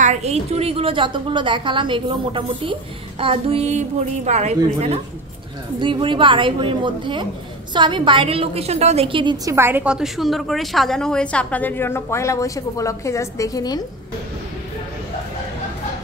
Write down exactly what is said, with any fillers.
আর এই চুড়িগুলো যতগুলো দেখালাম এগুলো মোটামুটি দুই ভরি বা আড়াই ভরি না দুই ভরি বা আড়াই ভরির মধ্যে। সো আমি বাইরের লোকেশনটাও দেখিয়ে দিচ্ছি, বাইরে কত সুন্দর করে সাজানো হয়েছে আপনাদের জন্য পয়লা বৈশাখ উপলক্ষে, জাস্ট দেখে নিন।